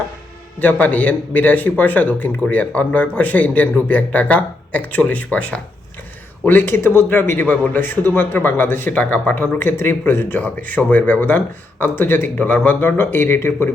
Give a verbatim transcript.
জাপানি ইয়েন বিরাশি পয়সা, দক্ষিণ কোরিয়ান ওয়ান নয় পয়সা, ইন্ডিয়ান রুপি এক টাকা একচল্লিশ পয়সা। উল্লেখিত মুদ্রা বিনিময় মূল্য শুধুমাত্র বাংলাদেশে টাকা পাঠানোর ক্ষেত্রেই প্রযোজ্য হবে। সময়ের ব্যবধান, আন্তর্জাতিক ডলার মানদণ্ড, এই রেটের